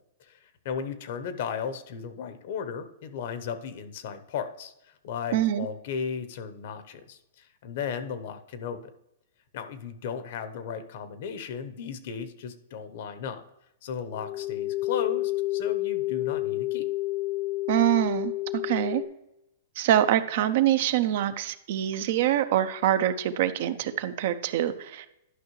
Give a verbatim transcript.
Now, when you turn the dials to the right order, it lines up the inside parts, like Mhm. small gates or notches, and then the lock can open. Now, if you don't have the right combination, these gates just don't line up, so the lock stays closed, so you do not need a key. Mm, okay. So are combination locks easier or harder to break into compared to